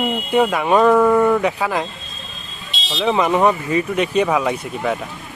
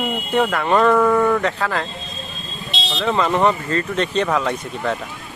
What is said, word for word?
তেওঁ ডাঙৰ দেখা নাই, হ'লেও মানুহৰ ভিৰটো দেখিয়ে ভাল লাগিছে কিবা এটা।